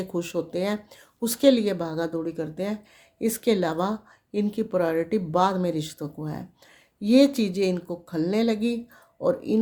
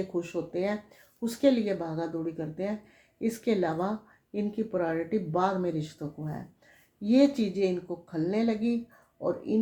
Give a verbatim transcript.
खुश होते हैं, उसके लिए भागा दौड़ी करते हैं। इसके अलावा इनकी प्रायोरिटी बाद में रिश्तों को है। ये चीज़ें इनको खलने लगी और इन